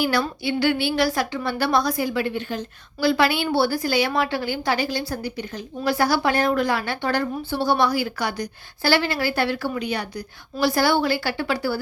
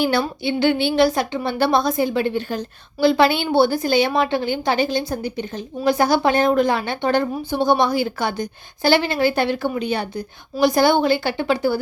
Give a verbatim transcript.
மீனம், இன்று நீங்கள் சற்று மந்தமாக செயல்படுவீர்கள். உங்கள் பணியின் போது சில ஏமாற்றங்களையும் தடைகளையும் சந்திப்பீர்கள். உங்கள் சக பணியாளர்களுடனான தொடர்பும் சுமூகமாக இருக்காது. செலவினங்களை தவிர்க்க முடியாது. உங்கள் செலவுகளை கட்டுப்படுத்துவது